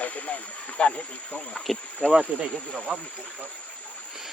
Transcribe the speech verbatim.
เป็นไงการเฮ็ดอีกต้องคิดแต่ว่าที่ได้เฮ็ดอยู่หรอกว่ามีถูก